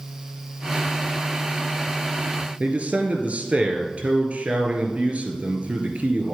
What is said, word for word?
They descended the stair, Toad shouting abuse at them through the keyhole.